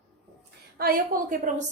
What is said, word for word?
Aí eu coloquei para vocês